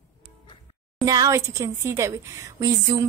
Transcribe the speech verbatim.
Now as you can see that we, we zoom